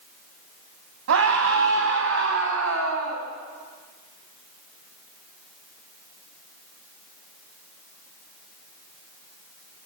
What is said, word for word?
(no speech)